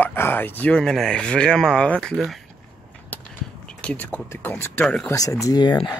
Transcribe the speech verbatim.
Ah, Dieu, man, elle est vraiment hot, là. Checker du côté conducteur de quoi ça dit, elle.